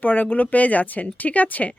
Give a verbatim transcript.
পরেরগুলো পেয়ে যাচ্ছেন। ঠিক আছে।